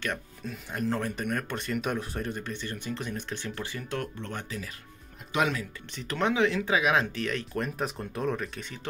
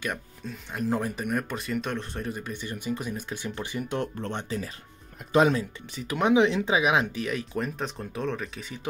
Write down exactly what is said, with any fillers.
que al noventa y nueve por ciento de los usuarios de PlayStation cinco, si no es que el cien por ciento, lo va a tener actualmente. Si tu mando entra a garantía y cuentas con todos los requisitos,